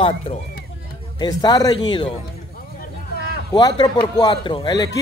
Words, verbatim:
cuatro. Está reñido. cuatro por cuatro. El equipo